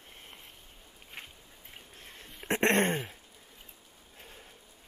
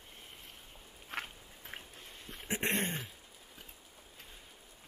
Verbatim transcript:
(no speech)